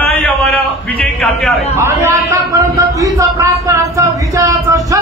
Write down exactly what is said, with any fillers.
आम्हाला विजयी खात्यावर आणि आतापर्यंत तीच प्रार्थना विजयाचं